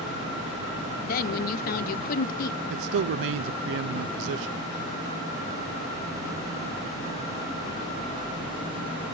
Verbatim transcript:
Then, when you found you couldn't eat. It still remains a preeminent position.